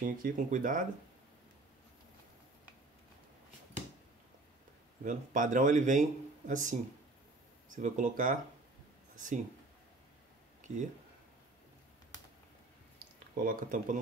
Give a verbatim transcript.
aqui com cuidado. Tá vendo? O padrão ele vem assim. Você vai colocar assim. Aqui. Coloca a tampa no